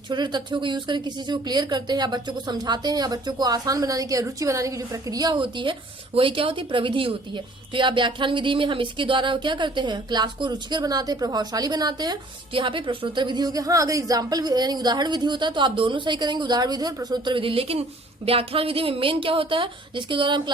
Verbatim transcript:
छोटे छोटे तथ्यों को यूज करके किसी चीज को क्लियर करते हैं या बच्चों को समझाते हैं या बच्चों को आसान बनाने की, रुचि बनाने की जो प्रक्रिया होती है वही क्या होती है, प्रविधि होती है। तो यहाँ व्याख्यान विधि में हम इसके द्वारा क्या करते हैं, क्लास को रुचिकर बनाते हैं, प्रभावशाली बनाते हैं। तो यहाँ पे प्रश्नोत्तर विधि हो गया। हाँ, अगर एग्जाम्पल यानी उदाहरण विधि होता है तो आप दोनों सही करेंगे, उदाहरण विधि और प्रश्नोत्तर विधि। लेकिन व्याख्यान विधि में मेन क्या होता है, जिसके द्वारा हम